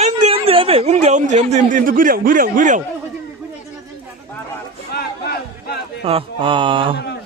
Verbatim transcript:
এমনি এমনি হবে উমদি উমদি এমনি এমনি এমনি ঘুরিয়াও ঘুরিয়াও ঘুরিয়াও হ্যাঁ হ্যাঁ